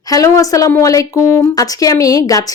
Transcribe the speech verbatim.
Hello আসসালামু আলাইকুম। আজকে আমি গাছ